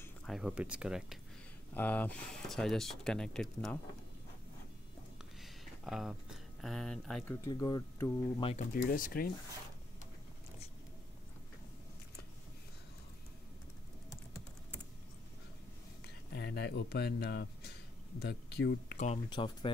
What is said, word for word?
I hope it's correct. Uh, so I just connect it now, uh, and I quickly go to my computer screen. And I open uh, the Qt dot com software